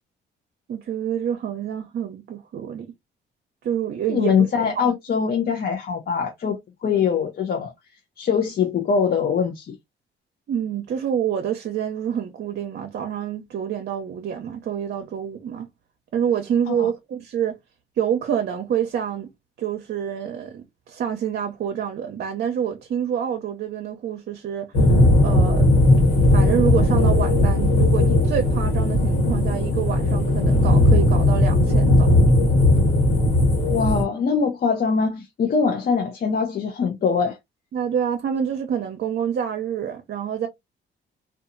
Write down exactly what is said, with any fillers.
我觉得就好像很不合理，就也你们也不在澳洲应该还好吧？就不会有这种休息不够的问题。嗯，就是我的时间就是很固定嘛，早上九点到五点嘛，周一到周五嘛。但是我听说哦，就是有可能会像就是像新加坡这样轮班，但是我听说澳洲这边的护士是，呃，反正如果上到晚班，如果你最夸张的情况下，一个晚上可能搞可以搞到两千刀。哇，那么夸张吗？一个晚上两千刀其实很多哎。那对啊，他们就是可能公共假日，然后再